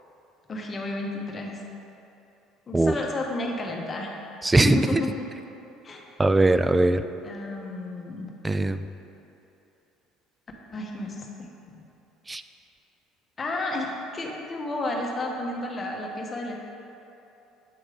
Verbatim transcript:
Uy, yo voy veintitrés. Uh, Solo, solo tenía que calentar. sí. A ver, a ver. Am, Eh, ay, me asusté. Ah, qué, qué boba, le estaba poniendo la, la pieza de